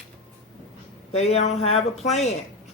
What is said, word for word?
They don't have a plan.